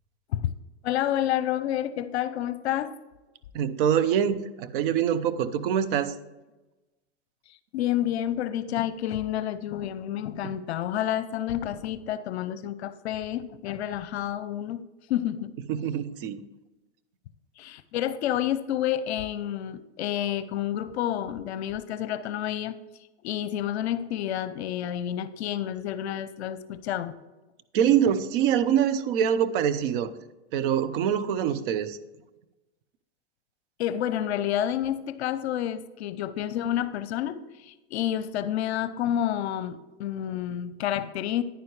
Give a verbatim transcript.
Hola, hola Roger, ¿qué tal? ¿Cómo estás? Todo bien, acá lloviendo un poco. ¿Tú cómo estás? Bien, bien, por dicha, ay, qué linda la lluvia, a mí me encanta. Ojalá estando en casita, tomándose un café, bien relajado uno. Sí. Vieras que hoy estuve en, eh, con un grupo de amigos que hace rato no veía y hicimos una actividad de Adivina quién, no sé si alguna vez lo has escuchado. Qué lindo. Sí, alguna vez jugué algo parecido, pero ¿cómo lo juegan ustedes? Eh, bueno, en realidad en este caso es que yo pienso en una persona y usted me da como mm, características